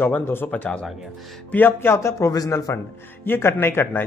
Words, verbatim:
चौवन दो सौ पचास आ गया। पी एफ क्या होता है? Provisional fund. ये कटना ही कटना है।